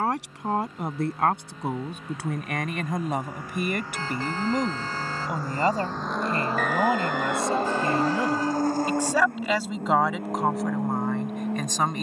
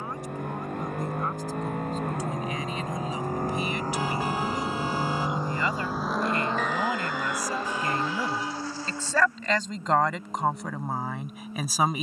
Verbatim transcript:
A large part of the obstacles between Annie and her lover appeared to be removed. On the other hand, Lorna and myself gained little, except as regarded comfort of mind and some